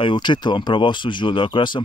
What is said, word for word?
aj u čitavom pravosuđu, dakle ja sam